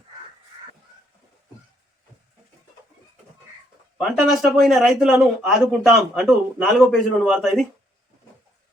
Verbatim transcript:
పంట నష్టపోయిన రైతులను ఆదుకుంటాం అంటూ నాలుగో పేజీలో వార్త ఇది.